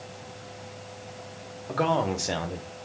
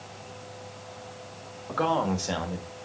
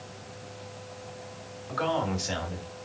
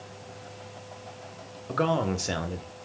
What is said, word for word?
A gong sounded.